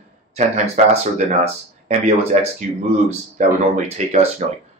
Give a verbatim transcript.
ten times faster than us and be able to execute moves that would normally take us, you know, like